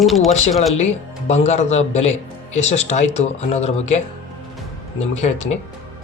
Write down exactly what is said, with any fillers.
ಮೂರು ವರ್ಷಗಳಲ್ಲಿ ಬಂಗಾರದ ಬೆಲೆ ಎಷ್ಟೆಷ್ಟಾಯಿತು ಅನ್ನೋದ್ರ ಬಗ್ಗೆ ನಿಮ್ಗೆ ಹೇಳ್ತೀನಿ.